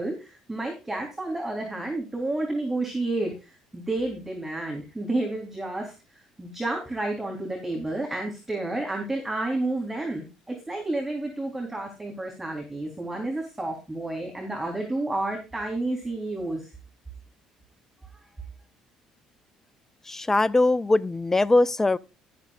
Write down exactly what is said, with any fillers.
My cats, on the other hand, don't negotiate. They demand. They will just jump right onto the table and stare until I move them. It's like living with two contrasting personalities. One is a soft boy, and the other two are tiny C E Os. Shadow would never survive